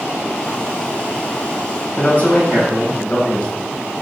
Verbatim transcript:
But observe carefully and don't use